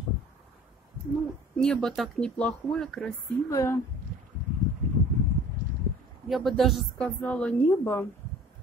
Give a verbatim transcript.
Ну, небо так неплохое, красивое. Я бы даже сказала, небо